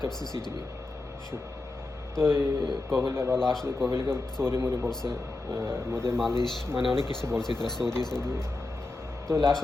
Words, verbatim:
CCTV তো কোহলি বা last কোহলিকে সৌরি মুড়ি বলছে মধ্যে মালিশ মানে অনেক কিছু বলছে তারা সৌদি সৌদি তো লাস্ট